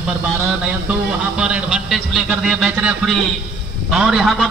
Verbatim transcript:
number बारह नयन तो वहां पर एडवांटेज प्ले कर दिया मैच रेफरी और यहाँ पर